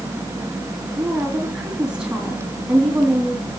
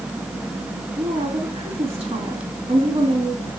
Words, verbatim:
Yeah, what a compass tall. And you will know